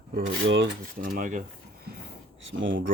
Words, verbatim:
Here it goes. Just gonna make a small drop.